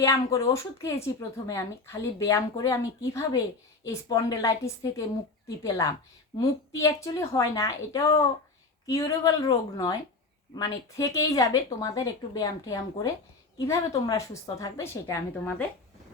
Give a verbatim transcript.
ব্যায়াম করে ওষুধ খেয়েছি প্রথমে আমি, খালি ব্যায়াম করে আমি কিভাবে এই স্পন্ডেলাইটিস থেকে মুক্তি পেলাম। মুক্তি অ্যাকচুয়ালি হয় না, এটাও কিউরেবল রোগ নয়, মানে থেকেই যাবে। তোমাদের একটু ব্যায়াম ট্যায়াম করে কিভাবে তোমরা সুস্থ থাকবে সেটা আমি তোমাদের